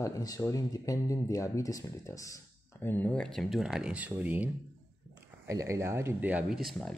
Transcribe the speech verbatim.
الانسولين ديبندنت ديابيتس ميليتس، انه يعتمدون على الانسولين العلاج الديابيتس مالتهم.